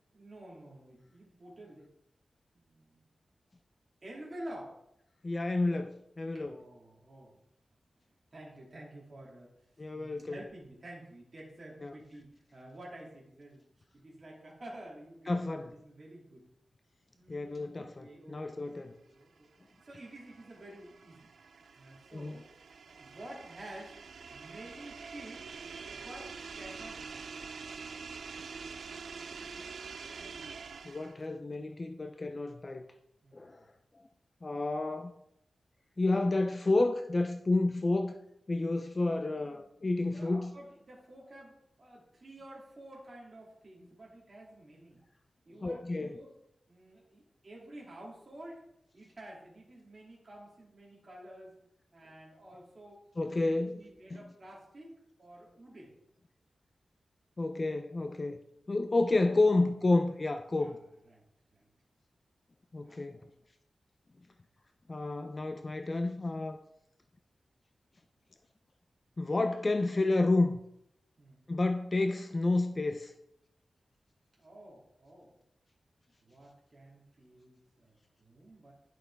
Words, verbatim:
No, no, you put in envelope. Yeah, envelope. Envelope. Oh, oh. Thank you, thank you for uh, You're welcome. helping me. Thank you. It takes a Yeah. pretty, uh, what I say, it is, a, it is like a, you Tough made one. this is very good. Yeah, no, Mm, tough one. okay, Now it's okay, your turn. okay, okay. So it is, it is a very easy. Uh, so, Mhm. what has many teeth but cannot What has many teeth but cannot bite? bite? Uh, you have that fork, that spoon fork we use for uh, eating fruits. Yeah, but the folk have uh, three or four kind of things, but it has many. You are Okay. mm, every household it has it. It is many comes in many colors, and also it could Okay. be made of plastic or wooden. Okay. Okay. O- Okay. Comb. Comb. Yeah. Comb. Yeah, right, right. Okay. Uh, now it's my turn. Uh, what can fill a room Hmm. but takes no space? Oh, oh. What can fills a room but